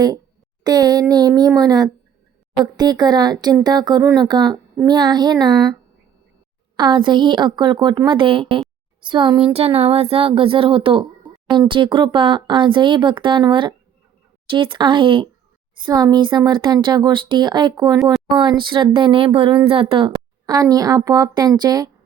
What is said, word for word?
ते नेहमी म्हणत, भक्ती करा, चिंता करू नका, मी आहे ना. आजही अक्कलकोटमध्ये स्वामींच्या नावाचा गजर होतो. त्यांची कृपा आजही भक्तांवर चीच आहे. स्वामी समर्थांच्या गोष्टी ऐकून मन श्रद्धेने भरून जातं आणि आपोआप त्यांचे